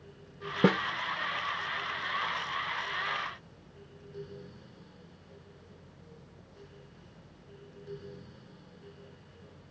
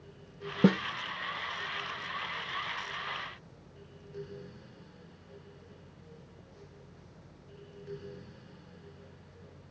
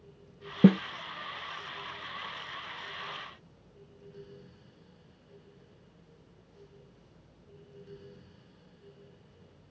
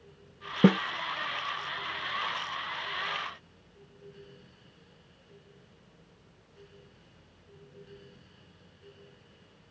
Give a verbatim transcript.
(no speech)